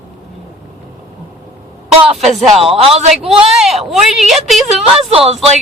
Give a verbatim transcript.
buff as hell. I was like, what? Where'd you get these muscles? Like,